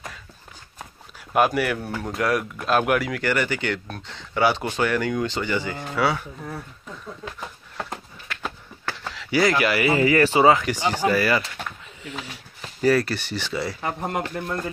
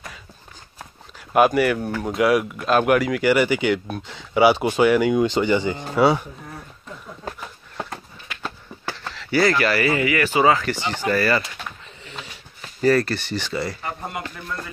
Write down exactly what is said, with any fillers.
आपने गा, आप गाड़ी में कह रहे थे कि रात को सोया नहीं हूँ इस वजह से। हाँ ये क्या है? ये सुराख किस चीज़ का है यार? ये किस चीज़ का है? अब हम अपने मंजिल